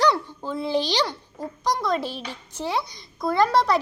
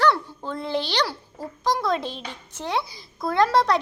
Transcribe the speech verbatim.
പരിപ്പും ഉള്ളിയും ഉപ്പും കൂടി ഇടിച്ച് കുഴമ്പ്